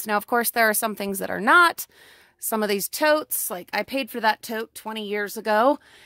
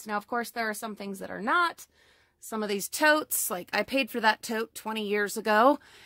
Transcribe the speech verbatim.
Now, of course, there are some things that are not. Some of these totes, like I paid for that tote twenty years ago,